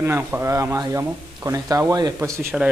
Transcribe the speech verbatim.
Nos enjuagamos, digamos, con esta agua y después sí ya la